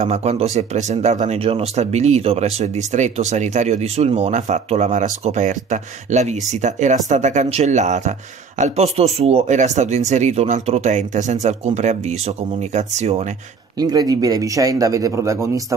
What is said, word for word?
ma quando si è presentata nel giorno stabilito presso il distretto sanitario di Sulmona ha fatto l'amara scoperta. La visita era stata cancellata. Al posto suo era stato inserito un altro utente senza alcun preavviso o comunicazione. L'incredibile vicenda vede protagonista